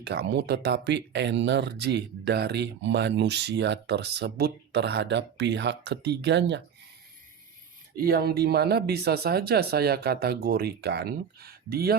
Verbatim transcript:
kamu, tetapi energi dari manusia tersebut terhadap pihak ketiganya. Yang dimana bisa saja saya kategorikan dia